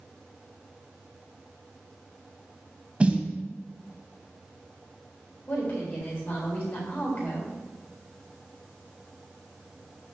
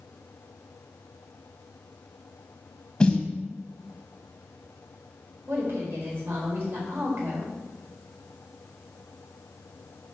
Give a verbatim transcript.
What opinion is Mama Lisa? I'll go.